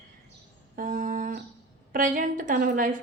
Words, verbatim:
present తన life